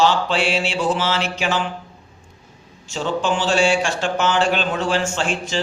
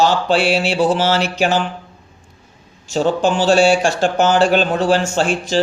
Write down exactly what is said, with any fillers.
പാപ്പയെ നീ ബഹുമാനിക്കണം. ചെറുപ്പം മുതലേ കഷ്ടപ്പാടുകൾ മുഴുവൻ സഹിച്ച്